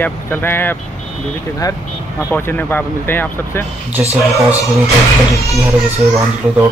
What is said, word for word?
अब चल रहे हैं दीदी के घर, वहाँ पहुँचने के बाद मिलते हैं आप सबसे। जैसे प्रकाश घर जैसे